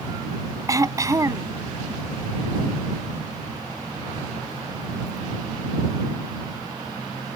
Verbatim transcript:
(no speech)